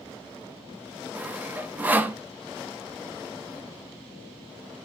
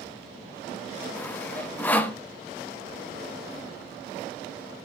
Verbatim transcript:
(no speech)